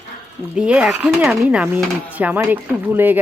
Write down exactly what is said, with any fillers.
দিয়ে এখনই আমি নামিয়ে নিচ্ছি। আমার একটু ভুলে গেছে।